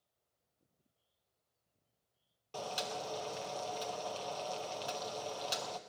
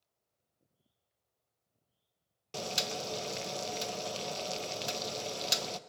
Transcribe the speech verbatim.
(no speech)